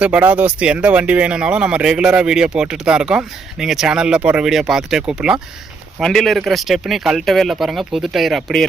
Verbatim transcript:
படா தோஸ்து எந்த வண்டி வேணும்னாலும் நம்ம ரெகுலராக வீடியோ போட்டுட்டு தான் இருக்கோம். நீங்கள் சேனலில் போடுற வீடியோ பார்த்துட்டே கூப்பிடலாம். வண்டியில் இருக்கிற ஸ்டெப்னி கழட்டவே இல்லை பாருங்கள், புது டயர் அப்படியே